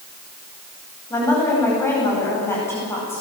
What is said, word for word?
My mother and my grandmother are that teapots.